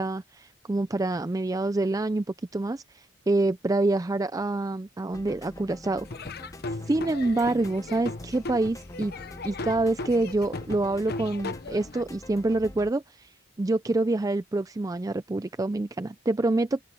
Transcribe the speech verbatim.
como para mediados del año, un poquito más, eh, para viajar a, a, donde, a Curazao. Sin embargo, ¿sabes qué país? Y, y cada vez que yo lo hablo con esto y siempre lo recuerdo, yo quiero viajar el próximo año a República Dominicana. Te prometo